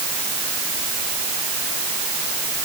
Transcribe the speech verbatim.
(no speech)